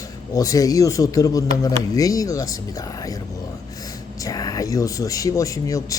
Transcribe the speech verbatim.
옷에 이웃수 들어붙는 거는 유행인 것 같습니다, 여러분. 자, 이웃수 십오, 십육,